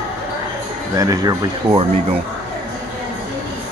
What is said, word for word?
That is your before me going.